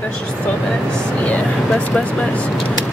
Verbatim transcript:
That's just so bad to see it. Bus, bus, bus.